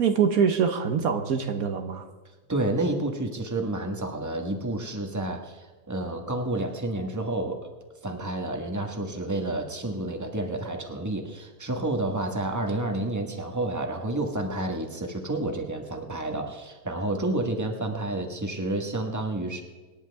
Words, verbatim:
那部剧是很早之前的了吗？对，那一部剧其实蛮早的，一部是在呃刚过两千年之后翻拍的，人家说是为了庆祝那个电视台成立。之后的话，在二零二零年前后呀，然后又翻拍了一次，是中国这边翻拍的。然后中国这边翻拍的，其实相当于是。